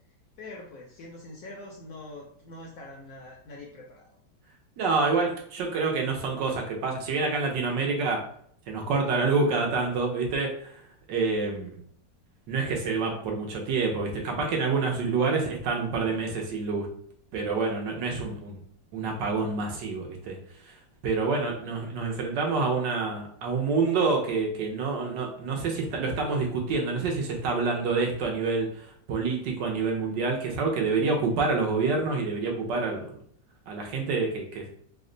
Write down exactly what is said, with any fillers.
Pero pues, siendo sinceros, no, no estará na- nadie preparado. No, igual yo creo que no son cosas que pasan. Si bien acá en Latinoamérica se nos corta la luz cada tanto, ¿viste? Eh, no es que se va por mucho tiempo, ¿viste? Capaz que en algunos lugares están un par de meses sin luz, pero bueno, no, no es un, un- un apagón masivo, ¿viste? Pero bueno, nos, nos enfrentamos a, una, a un mundo que, que no, no, no sé si está- lo estamos discutiendo, no sé si se está hablando de esto a nivel político, a nivel mundial, que es algo que debería ocupar a los gobiernos y debería ocupar a, a la gente que, que